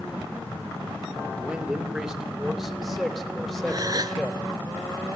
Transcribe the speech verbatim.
Wind increased to force six or seven to ship.